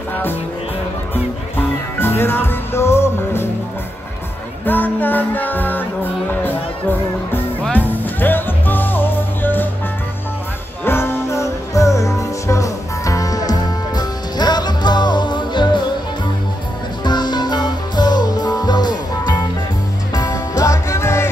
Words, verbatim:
And I'm in nowhere, nah, nah, nah, nowhere I go. What? California, right on the burning shore. California, it's knocking on the door, door. Like an